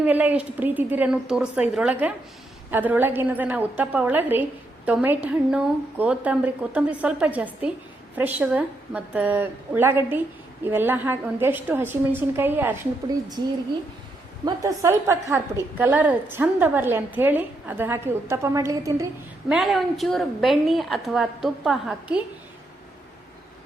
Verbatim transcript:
ನೀವೆಲ್ಲ ಎಷ್ಟು ಪ್ರೀತಿ ಇದ್ದೀರಿ ಅನ್ನೋದು ತೋರಿಸ್ತಾ ಇದ್ರೊಳಗೆ. ಅದ್ರೊಳಗೆ ಏನದ ನಾವು ಉತ್ತಪ್ಪ ಒಳಗೆ ರೀ ಟೊಮೆಟೊ ಹಣ್ಣು, ಕೊತ್ತಂಬರಿ ಕೊತ್ತಂಬರಿ ಸ್ವಲ್ಪ ಜಾಸ್ತಿ ಫ್ರೆಶ್ ಅದ, ಮತ್ತು ಉಳ್ಳಾಗಡ್ಡಿ ಇವೆಲ್ಲ ಹಾಕಿ ಒಂದೆಷ್ಟು ಹಸಿಮೆಣಸಿನ್ಕಾಯಿ, ಅರಿಶಿಣ ಪುಡಿ, ಜೀರಿಗೆ ಮತ್ತು ಸ್ವಲ್ಪ ಖಾರ ಪುಡಿ ಕಲರ್ ಚಂದ ಬರಲಿ ಅಂಥೇಳಿ ಅದು ಹಾಕಿ ಉತ್ತಪ್ಪ ಮಾಡ್ಲಿಕ್ಕೆ ತಿನ್ನಿರಿ. ಮೇಲೆ ಒಂಚೂರು ಬೆಣ್ಣೆ ಅಥವಾ ತುಪ್ಪ ಹಾಕಿ